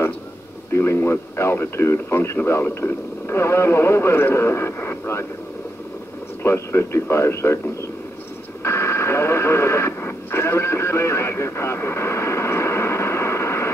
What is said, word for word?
dealing with altitude, function of altitude. Around a little bit in here. Roger. Plus fifty-five seconds. Roger, copy.